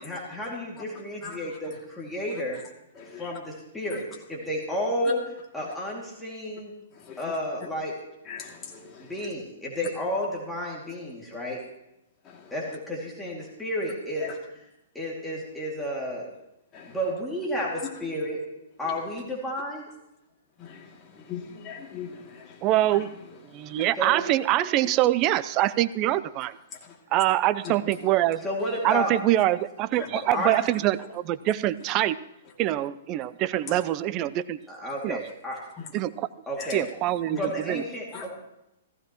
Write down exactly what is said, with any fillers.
How, how do you differentiate the creator from the spirits if they all are unseen, uh, like being? If they all divine beings, right? That's because you're saying the spirit is is is is a. Uh, but we have a spirit. Are we divine? Well, yeah, I think I think so. Yes, I think we are divine. Uh, I just don't think we're as. So what about, I don't think we are. I think, I, but I think it's like of a different type. You know, you know, different levels. If you know, different. Okay. You know, different. Okay. Yeah, qualities. From the ancient,